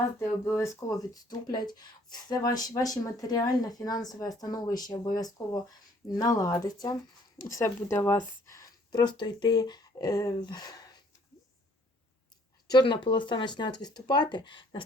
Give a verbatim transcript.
обов'язково відступлять, все ваші, ваші матеріальне, фінансове становище обов'язково наладиться, все буде у вас просто йти, е, чорна полоса почне відступати,